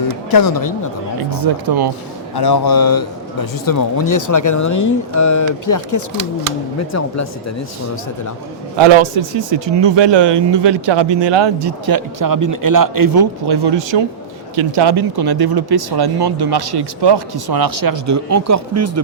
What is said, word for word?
canonnerie notamment. Exactement. Enfin, alors euh, bah justement, on y est sur la canonnerie. Euh, Pierre, qu'est-ce que vous mettez en place cette année sur cette Ella? Alors celle-ci, c'est une nouvelle, une nouvelle carabine Ella, dite ca- carabine Ella Evo pour Evolution, qui est une carabine qu'on a développée sur la demande de marché export, qui sont à la recherche de encore plus de